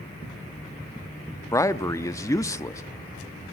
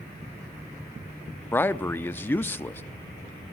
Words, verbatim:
Bribery is useless.